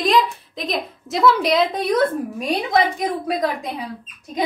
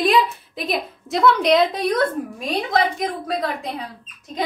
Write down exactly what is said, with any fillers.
Clear. देखिए जब हम डेयर का यूज मेन वर्ब के रूप में करते हैं, ठीक है